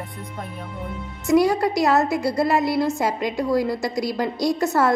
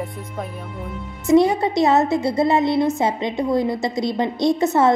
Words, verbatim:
Dresses ਪਾਈਆਂ ਹੋਣ। ਸਨੇਹਾ ਕਟਿਆਲ ਤੇ ਗਗਨ ਲਾਲੀ ਨੂੰ ਸੈਪਰੇਟ ਹੋਏ ਨੂੰ ਤਕਰੀਬਨ ਇੱਕ ਸਾਲ